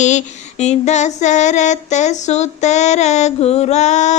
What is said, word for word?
दशरथ सुत रघुराई।